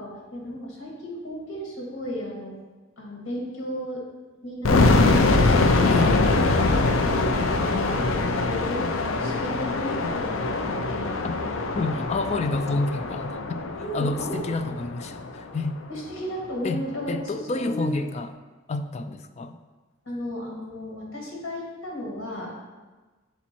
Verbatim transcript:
あ、いや、なんか最近方言すごい、あのあの、勉強になるなって思ってて、あの、僕、スペイン語とかもやってるんで、うん、青森の方言が、あの、素敵だと思いました。え、え、素敵だと思います。え、あ、えっと、どういう方言があったんですか？あのあの、私が行ったのが